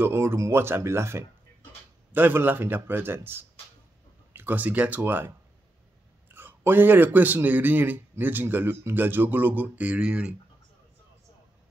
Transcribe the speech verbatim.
your own room, watch and be laughing. Don't even laugh in their presence. Because you get why. Onye yere kwensu na eri nri na eji ngaji ogologo eri nri.